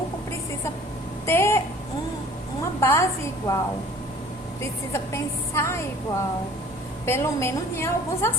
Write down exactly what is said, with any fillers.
corpo precisa ter um, uma base igual, precisa pensar igual, pelo menos em alguns aspectos.